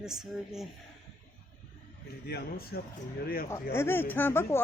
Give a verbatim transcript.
Ne söyleyeyim? Belediye anons yaptı, uyarı yaptı. Aa, evet, ha bak o